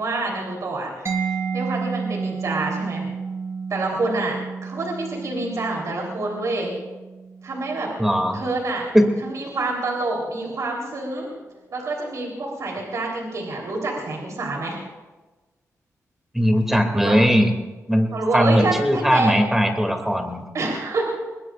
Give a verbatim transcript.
ว่านารูโตะด้วยความที่มันเป็นนินจาใช่ไหมแต่ละคนอ่ะเขาก็จะมีสกิลนินจาของแต่ละคนด้วยทำให้แบบเธอน่ะทั้งมีความตลกมีความซึ้งแล้วก็จะมีพวกสายด้านๆเก่งๆอ่ะรู้จักแสงอุตสาไหมไม่รู้จักเลย มันฟังเหมือนชื่อท่าไม้ตายตัวละคร